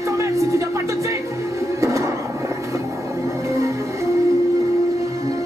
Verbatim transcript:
Quand même, si tu viens pas tout de suite.